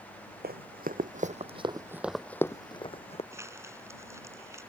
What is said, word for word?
(no speech)